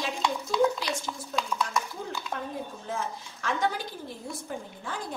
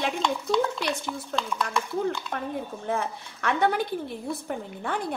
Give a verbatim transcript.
இல்லாட்டி நீங்கள் தூள் பேஸ்ட் யூஸ் பண்ணிங்கன்னா அந்த தூள் பனி இருக்கும்ல அந்த மணிக்கு நீங்கள் யூஸ் பண்ணுவீங்கன்னா நீங்கள்